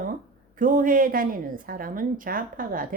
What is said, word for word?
교회에 다니는 사람은 좌파가